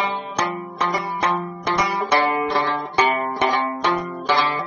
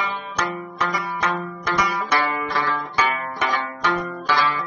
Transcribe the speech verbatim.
(no speech)